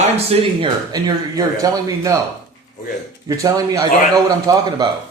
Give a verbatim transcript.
I'm sitting here, and you're you're okay. telling me no. Okay. You're telling me I don't right. know what I'm talking about.